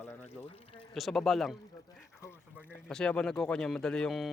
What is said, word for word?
Doon sa baba lang. Kasi habang nagkukanya, madali yung